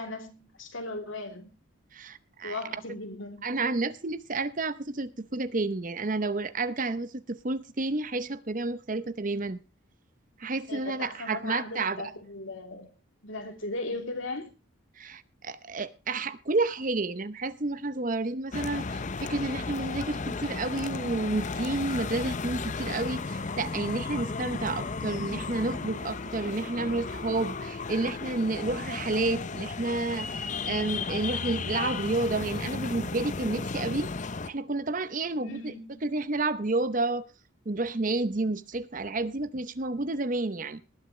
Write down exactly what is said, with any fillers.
ناس اشكال والوان الله كتير جدا. انا عن نفسي نفسي ارجع فتره الطفوله تاني، يعني انا لو ارجع لفتره طفولتي تاني هعيشها بطريقه مختلفه تماما. هحس ان هي انا كانت لا احسن مرحله عندك هتمتع بتاعت بقى. ال بتاعت ابتدائي وكده يعني. أح- كل حاجة، يعني أنا بحس إن واحنا صغيرين مثلا فكرة إن احنا بنذاكر كتير قوي والدين مدرسة فلوس كتير قوي، لا إن احنا نستمتع أكتر، إن احنا نخرج أكتر، إن احنا نعمل صحاب، إن احنا نروح رحلات، إن احنا أم، نروح نلعب رياضة. يعني أنا بالنسبة لي كان نفسي قوي احنا كنا طبعا إيه موجود مم. فكرة إن احنا نلعب رياضة ونروح نادي ونشترك في ألعاب، دي ما كانتش موجودة زمان يعني.